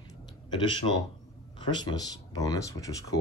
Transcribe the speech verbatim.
additional Christmas bonus, which was cool.